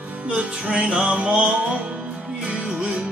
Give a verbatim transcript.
the train I'm on, you will